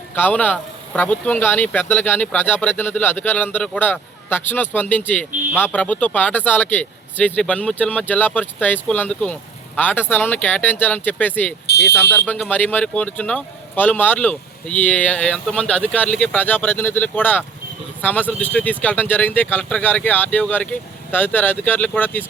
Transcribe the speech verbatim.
కావున ప్రభుత్వం కానీ పెద్దలు కానీ ప్రజాప్రతినిధులు అధికారులందరూ కూడా తక్షణం స్పందించి మా ప్రభుత్వ పాఠశాలకి శ్రీ శ్రీ బండ్ముచ్చలమ్మ జిల్లా పరిషత్ హై స్కూల్ అందుకు ఆట స్థలాన్ని కేటాయించాలని చెప్పేసి ఈ సందర్భంగా మరీ మరీ కోరుచున్నాం. పలుమార్లు ఈ ఎంతోమంది అధికారులకి ప్రజాప్రతినిధులకు కూడా సమస్యల దృష్టికి తీసుకెళ్ళడం జరిగింది. కలెక్టర్ గారికి, ఆర్డీఓ గారికి, తదితర అధికారులకు కూడా తీసుకు